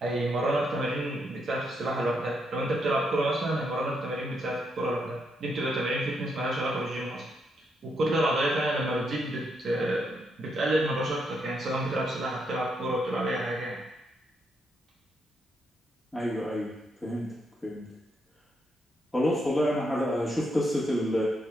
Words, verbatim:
هيمرنك تمارين بتساعد في السباحه لوحدها. لو انت بتلعب كوره مثلا هيمرنك تمارين بتساعد في الكوره لوحدها، دي بتبقى تمارين فيتنس مالهاش علاقه بالجيم اصلا. والكتله العضليه فعلا لما بتزيد بت... بتقلل من رشاقتك، يعني سواء بتلعب سباحه بتلعب كوره بتلعب اي حاجه يعني. ايوه ايوه، فهمتك فهمتك. خلاص والله انا هشوف قصه ال